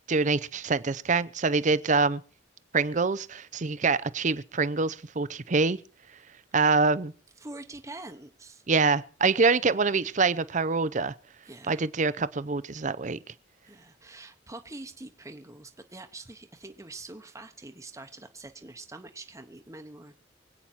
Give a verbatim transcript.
do an eighty percent discount. So they did um, Pringles. So you could get a tube of Pringles for forty p. Um, forty pence? Yeah. You could only get one of each flavour per order. Yeah. But I did do a couple of orders that week. Yeah. Poppy used to eat Pringles, but they actually, I think they were so fatty, they started upsetting her stomach. She can't eat them anymore.